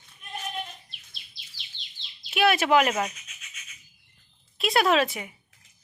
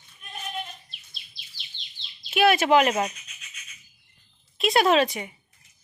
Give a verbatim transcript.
কি হয়েছে বল এবার? কিসে ধরেছে?